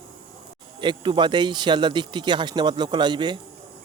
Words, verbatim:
একটু বাদেই শিয়ালদার দিক থেকে হাসনাবাদ লোকাল আসবে।